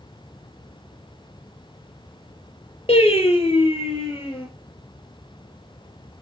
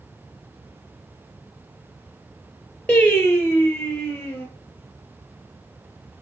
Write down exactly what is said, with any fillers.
(no speech)